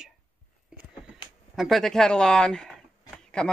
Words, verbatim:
I put the kettle on.